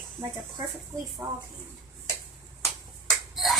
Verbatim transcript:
like a perfectly frog hand.